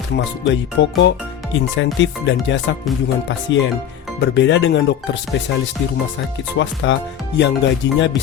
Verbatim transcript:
termasuk gaji pokok, insentif, dan jasa kunjungan pasien. Berbeda dengan dokter spesialis di rumah sakit swasta yang gajinya bisa